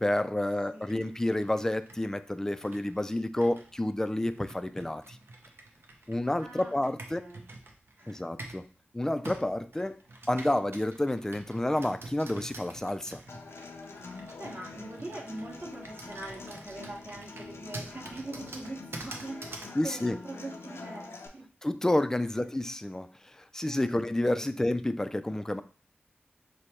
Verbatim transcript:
per riempire i vasetti, mettere le foglie di basilico, chiuderli e poi fare i pelati. Un'altra parte esatto. Un'altra parte andava direttamente dentro nella macchina dove si fa la salsa. Beh, ma devo dire molto professionale, cioè che avevate anche delle catene di produzione Sì, per sì. prodotti diversi. Tutto organizzatissimo. Sì, sì, con i diversi tempi perché comunque ma